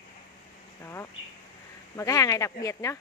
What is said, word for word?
Đó. Mà cái hàng này đặc biệt nhá,